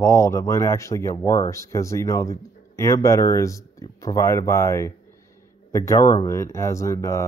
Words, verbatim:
involved, it might actually get worse because, you know, the Ambetter is provided by the government, as in uh,